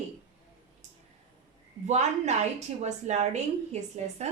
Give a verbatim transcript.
One night he was learning his lesson.